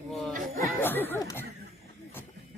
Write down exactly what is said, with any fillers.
Wow.